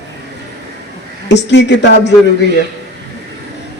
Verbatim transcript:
इसलिए किताब जरूरी है।